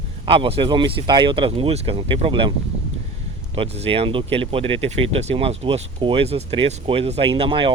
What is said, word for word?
Ah, vocês vão me citar aí outras músicas, não tem problema. Tô dizendo que ele poderia ter feito assim umas duas coisas, três coisas ainda maiores.